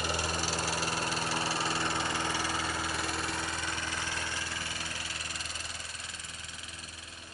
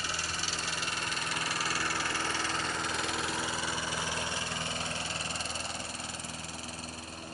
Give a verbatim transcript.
(no speech)